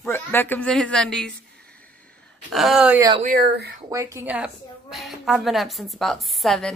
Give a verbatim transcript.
Beckham's in his undies. Oh, yeah, we are waking up. I've been up since about seven.